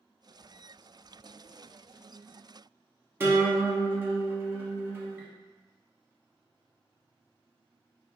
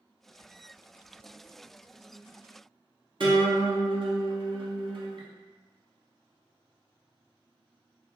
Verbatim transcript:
(no speech)